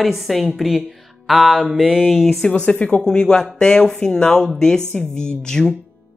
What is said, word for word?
e sempre. Amém. E se você ficou comigo até o final desse vídeo,